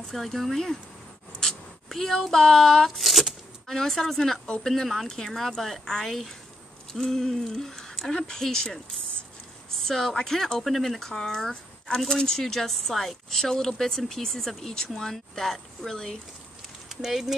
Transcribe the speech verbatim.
I feel like doing my hair. P O box. I know I said I was gonna open them on camera, but I, mm, I don't have patience. So I kind of opened them in the car. I'm going to just like show little bits and pieces of each one that really made me